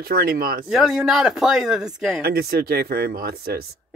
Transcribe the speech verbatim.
For any monsters. You don't even know how to play this game. I can search A for any monsters.